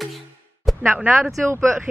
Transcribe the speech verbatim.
Nou, na de tulpen